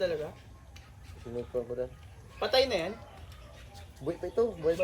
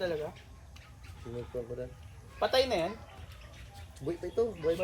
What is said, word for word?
Talaga? Sinipro ko rin. Patay na yan? Buhay pa ito. Buhay